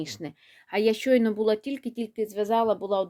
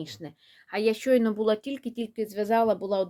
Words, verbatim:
А я щойно була тільки-тільки зв'язала, була